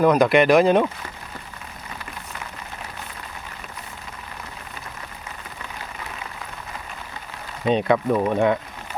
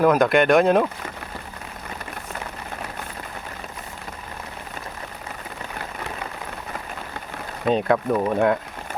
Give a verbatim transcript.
นู่นตะแกเดินอยู่นู้นนี่ครับดูนะฮะ